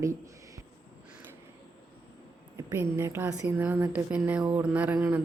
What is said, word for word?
പിന്നെ ക്ലാസ്സിൽ നിന്ന് വന്നിട്ട് പിന്നെ ഓടുന്നിറങ്ങണത്